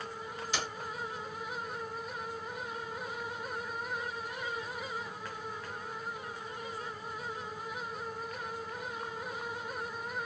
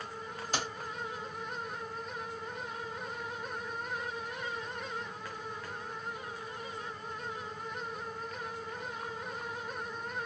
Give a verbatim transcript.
(no speech)